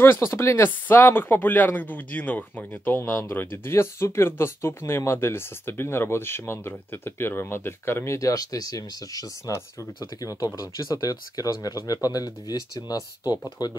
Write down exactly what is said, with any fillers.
Из поступления самых популярных двухдиновых магнитол на андроиде. Две супер доступные модели со стабильно работающим Android. Это первая модель CarMedia эйч ти семьдесят шестнадцать. Выглядит вот таким вот образом. Чисто тойотовский размер. Размер панели двести на сто. Подходит